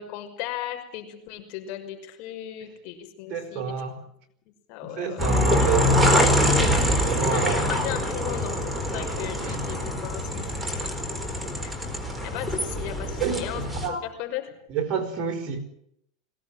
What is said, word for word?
contacts et du coup, ils te donnent des trucs, des C'est smoothies, des trucs ça, comme ça, ouais, c'est ouais. ça, c'est ça. Ça me rappelle un peu mon enfance, c'est pour ça que je dis que moi aussi. Y a pas de souci, y a pas de souci. Et ensuite, tu veux faire quoi d'autre? Il y a pas de souci.